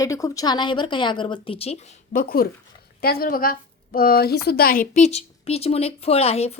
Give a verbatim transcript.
Quality खूप छान आहे बरं का ह्या अगरबत्तीची. बखूर. त्याचबरोबर बघा ही सुद्धा आहे पीच. पीच म्हणून एक फळ आहे.